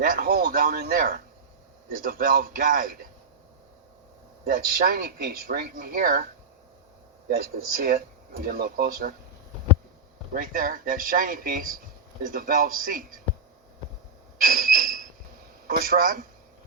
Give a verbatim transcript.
That hole down in there is the valve guide. That shiny piece right in here, you guys can see it, I'll get a little closer. Right there, that shiny piece is the valve seat. Push rod